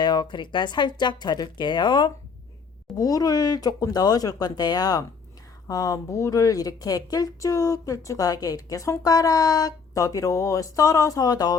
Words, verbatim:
그러니까 살짝 절을게요. 물을 조금 넣어 줄 건데요. 어, 물을 이렇게 길쭉길쭉하게 이렇게 손가락 너비로 썰어서 넣어